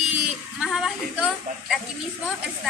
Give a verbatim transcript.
Y más abajito, aquí mismo, está